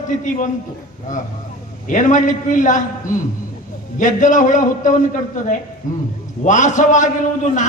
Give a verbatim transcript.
ಸ್ಥಿತಿ ಬಂತು. ಏನ್ ಮಾಡ್ಲಿಕ್ಕೂ ಇಲ್ಲ. ಗೆದ್ದಲ ಹುಳ ಹುತ್ತವನ್ನು ಕಟ್ತದೆ. ವಾಸವಾಗಿರುವುದು